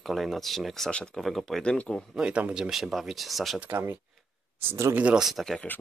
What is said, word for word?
kolejny odcinek saszetkowego pojedynku. No i tam będziemy się bawić z saszetkami z drugiej rosy, tak jak już